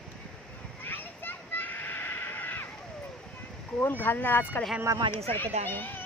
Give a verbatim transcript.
कोण घालणार आजकाल ह्या माझ्यासारखं दाणे.